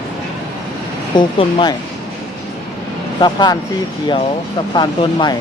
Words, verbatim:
ปลูกต้นไม้สะพานสีเขียวสะพานต้นไม้